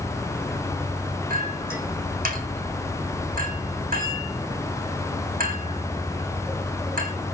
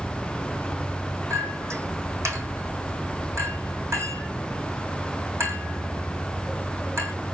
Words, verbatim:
(no speech)